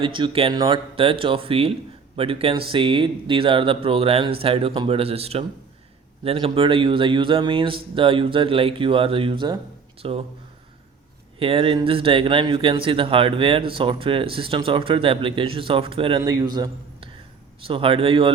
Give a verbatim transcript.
which you cannot touch or feel, but you can see these are the programs inside your computer system. Then computer user. User means the user, like you are the user. So here in this diagram you can see the hardware, the software, system software, the application software, and the user. So hardware you all